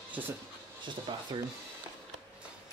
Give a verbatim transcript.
It's just a, it's just a bathroom.